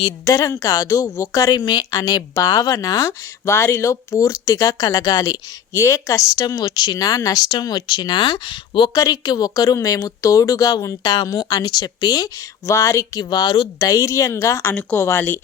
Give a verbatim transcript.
ఇద్దరం కాదు ఒకరిమే అనే భావన వారిలో పూర్తిగా కలగాలి. ఏ కష్టం వచ్చినా నష్టం వచ్చినా ఒకరికి ఒకరు మేము తోడుగా ఉంటాము అని చెప్పి వారికి వారు ధైర్యంగా అనుకోవాలి.